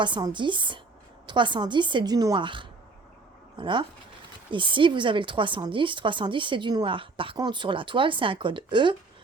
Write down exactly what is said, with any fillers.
trois cent dix. trois cent dix, c'est du noir. Voilà. Ici, vous avez le trois cent dix. trois cent dix, c'est du noir. Par contre, sur la toile, c'est un code E.